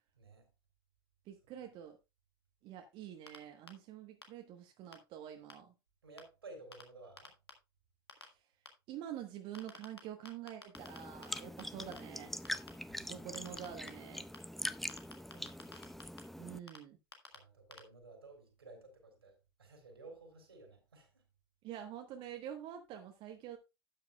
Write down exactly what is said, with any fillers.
ね。ビッグライト、いや、いいね。私もビッグライト欲しくなったわ、今。でもやっぱりどこのドア？今の自分の環境を考えたら、やっぱそうだね。どこでもドアだね。うん。どこでもドアとビッグライトってことで。確かに両方欲しいよね。いや、ほんとね、両方あったらもう最強